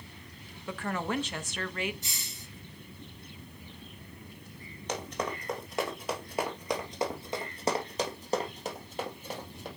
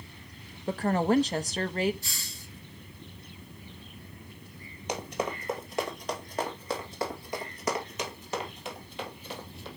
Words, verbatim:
But Colonel Winchester rates...